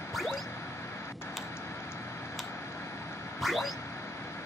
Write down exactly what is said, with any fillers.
(no speech)